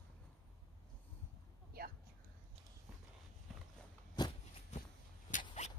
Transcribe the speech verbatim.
Yuck.